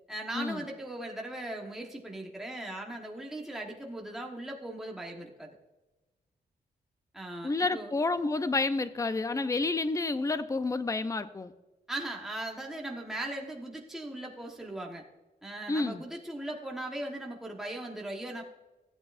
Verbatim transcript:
அ நானும் ம். வந்துட்டு ஒவ்வொரு தடவ முயற்சி பண்ணியிருக்கிறேன். ஆனா, அந்த உள்நீச்சல் அடிக்கும்போது தான் உள்ள போம்போது பயம் இருக்காது. ஆ உள்ளார இப்போ போடம்போது பயம் இருக்காது. ஆனா வெளிலேருந்து உள்ளார போகும்போது பயமா இருக்கும். ஆஹா, அதாவது நம்ம மேலருந்து குதிச்சு உள்ள போ சொல்லுவாங்க. அ நம்ம ம். குதிச்சு உள்ள போனாவே வந்து நமக்கு ஒரு பயம் வந்துரும். ஐயோ! நான்